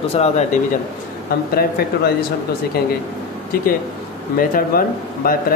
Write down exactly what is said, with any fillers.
दूसरा होता है डिवीजन। हम प्राइम फैक्टराइजेशन को सीखेंगे, ठीक है। Method one by